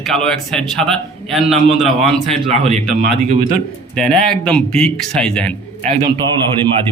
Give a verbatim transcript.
কালো এক সাইড সাদা, এর নাম বন্ধুরা ওয়ান সাইড লাহোরি, একটা মাদি কবুতর দেন একদম বিগ সাইজ, দেন একদম টপ লাহোরি মাদি।